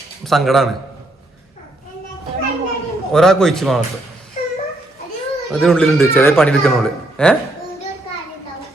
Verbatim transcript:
സങ്കടമാണ്. ഒരാൾക്ക് ഒഴിച്ച് മാത്രം അതിനുള്ളിലുണ്ട് ചെറിയ പണിയെടുക്കണോള്. ഏഹ്